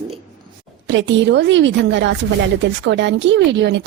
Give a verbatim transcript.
ప్రతిరోజు ఈ విధంగా రాశి ఫలాలు తెలుసుకోవడానికి వీడియోని